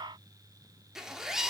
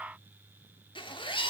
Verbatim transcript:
(no speech)